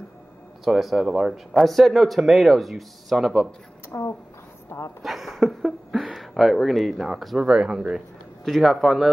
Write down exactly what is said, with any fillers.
That's what I said, a large. I said no tomatoes, you son of a... Oh, stop. Alright, we're gonna eat now, because we're very hungry. Did you have fun, Lily?